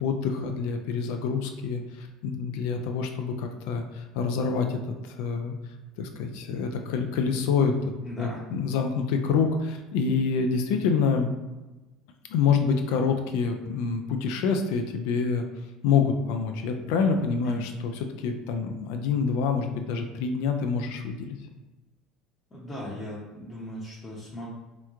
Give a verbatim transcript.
отдыха, для перезагрузки, для того, чтобы как-то разорвать этот, э, так сказать, это коль колесо, этот, э, Да. замкнутый круг. И действительно, может быть, короткие, м, путешествия тебе могут помочь. Я правильно понимаю, что все-таки там один-два, может быть, даже три дня ты можешь выделить? Да, я думаю, что смогу.